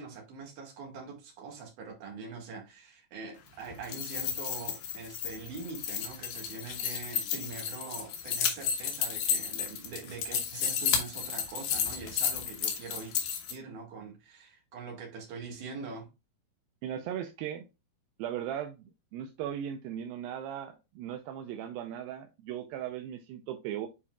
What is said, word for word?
O sea, tú me estás contando tus cosas, pero también, o sea, eh, hay, hay un cierto este, límite, ¿no? Que se tiene que primero tener certeza de que, de, de, de que es eso y no es otra cosa, ¿no? Y es a lo que yo quiero ir, ¿no? Con, con lo que te estoy diciendo. Mira, ¿sabes qué? La verdad, no estoy entendiendo nada, no estamos llegando a nada. Yo cada vez me siento peor